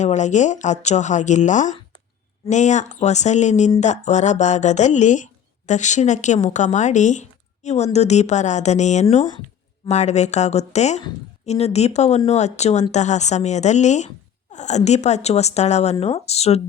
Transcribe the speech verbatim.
ಒಳಗೆ ಹಚ್ಚೋ ಹಾಗಿಲ್ಲ. ಮನೆಯ ಹೊಸಲಿನಿಂದ ಹೊರಭಾಗದಲ್ಲಿ ದಕ್ಷಿಣಕ್ಕೆ ಮುಖ ಮಾಡಿ ಈ ಒಂದು ದೀಪಾರಾಧನೆಯನ್ನು ಮಾಡಬೇಕಾಗುತ್ತೆ. ಇನ್ನು ದೀಪವನ್ನು ಹಚ್ಚುವಂತಹ ಸಮಯದಲ್ಲಿ ದೀಪ ಹಚ್ಚುವ ಸ್ಥಳವನ್ನು ಶುದ್ಧ